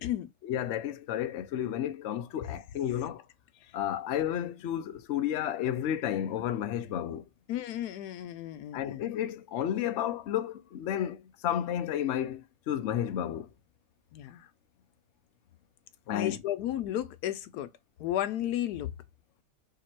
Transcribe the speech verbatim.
Yeah, that is correct. Actually, when it comes to acting, you know, uh, I will choose Surya every time over Mahesh Babu. Mm, mm, mm, mm, mm, And mm. if it's only about look, then sometimes I might choose Mahesh Babu. Yeah. Mahesh And Babu look is good. Only look.